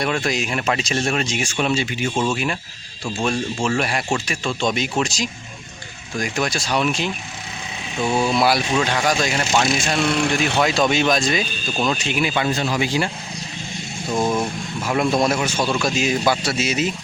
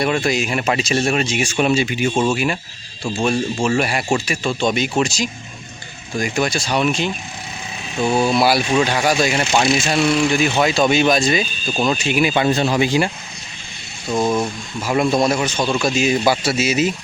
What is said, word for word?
করে তো এইখানে পার্টি ছেলেদের করে জিজ্ঞেস করলাম যে ভিডিও করবো কি না, তো বল বললো হ্যাঁ করতে, তো তবেই করছি। তো দেখতে পাচ্ছ সাউন্ড কিং, তো মাল পুরো ঢাকা, তো এখানে পারমিশন যদি হয় তবেই বাজবে, তো কোনো ঠিক নেই পারমিশন হবে কি না। তো ভাবলাম তোমাদের ঘরে সতর্ক দিয়ে বার্তা দিয়ে দিই।